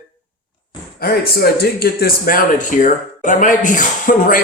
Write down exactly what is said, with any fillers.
All right, so I did get this mounted here, but I might be going right